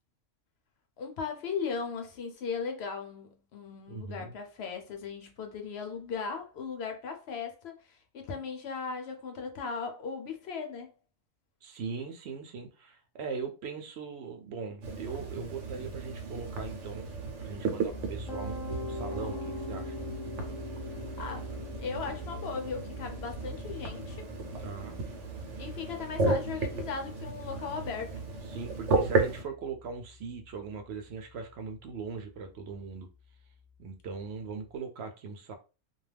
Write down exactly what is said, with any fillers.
Um pavilhão, assim, seria legal, um, um lugar Uhum. para festas. A gente poderia alugar o lugar para festa e também já, já contratar o buffet, né? Sim, sim, sim. É, eu penso, bom, eu, eu botaria pra gente colocar então, pra gente mandar pro pessoal um, um salão, o que que você acha? Ah, eu acho uma boa, viu? Que cabe bastante gente Tá. e fica até mais fácil de organizar do que um local aberto. Sim, porque se a gente for colocar um sítio, alguma coisa assim, acho que vai ficar muito longe pra todo mundo. Então, vamos colocar aqui um salão.